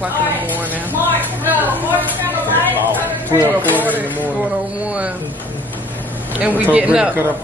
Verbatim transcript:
o'clock in the morning. Mark, no, Mark's trying to lie. twelve forty in the morning. And we getting up.